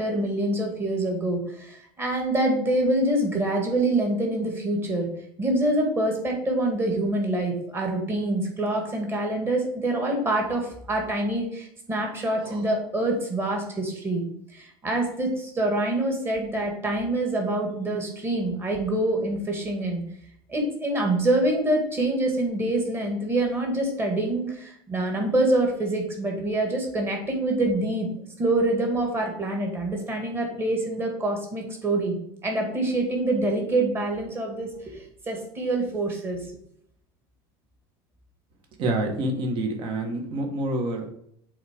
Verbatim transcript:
millions of years ago, and that they will just gradually lengthen in the future gives us a perspective on the human life. Our routines, clocks, and calendars, they're all part of our tiny snapshots in the Earth's vast history. As the Storino said, that time is about the stream I go in fishing in. It's in observing the changes in day's length, we are not just studying uh, numbers or physics, but we are just connecting with the deep, slow rhythm of our planet, understanding our place in the cosmic story, and appreciating the delicate balance of these celestial forces. Yeah, in, indeed, and mo- moreover,